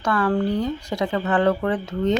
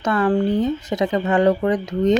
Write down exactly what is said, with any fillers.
তো আম নিয়ে সেটাকে ভালো করে ধুয়ে